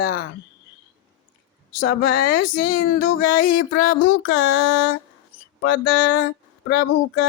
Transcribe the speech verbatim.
सब सिंधु गई प्रभु का पद, प्रभु का